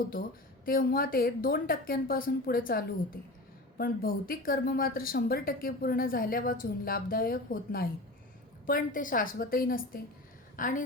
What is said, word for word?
होतो तेव्हा ते दोन टक्क्यांपासून पुढे चालू होते, पण भौतिक कर्म मात्र शंभर टक्के पूर्ण झाल्यावाचून लाभदायक होत नाही, पण ते शाश्वतही नसते आणि